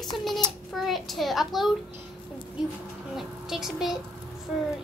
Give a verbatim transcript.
takes a minute for it to upload. You like takes a bit for